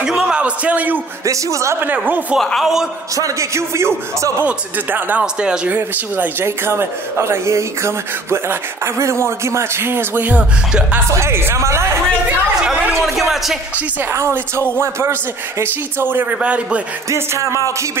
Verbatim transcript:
You remember I was telling you that she was up in that room for an hour trying to get cute for you? So boom, just down, downstairs, you heard me? She was like, Jay coming. I was like, yeah, he coming. But like, I really want to get my chance with him. I said, hey, am I lying? I really want to get my chance. She said, I only told one person and she told everybody, but this time I'll keep it.